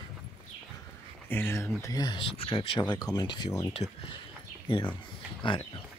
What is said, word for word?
And yeah, subscribe, share, like, comment if you want to, you know, I don't know.